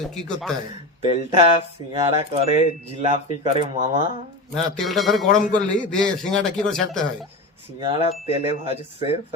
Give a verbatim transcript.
কি করতে হয়? তেলটা সিঙ্গারা করে, জিলাপি করে মামা। না, তেলটা ধরে গরম করলি দিয়ে সিঙ্গারাটা কি করে ছাড়তে হয়? সিঙ্গারা তেলে ভাজছে।